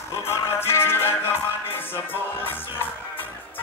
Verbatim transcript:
We're gonna treat you like a man is supposed to.